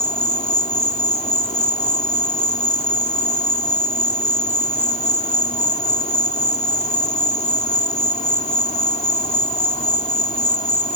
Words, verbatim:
(no speech)